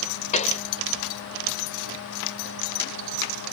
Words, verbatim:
(no speech)